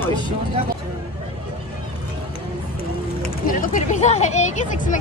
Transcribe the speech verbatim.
मेरे को फिर भी एक ही सिक्स में